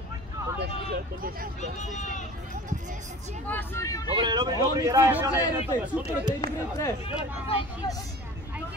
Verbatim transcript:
Dobrý, dobrý, dobrý, dobrý, super, teď dobrý trest.